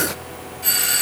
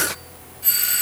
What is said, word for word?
(no speech)